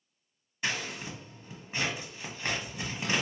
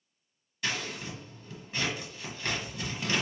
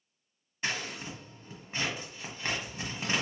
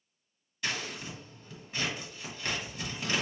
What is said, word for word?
(no speech)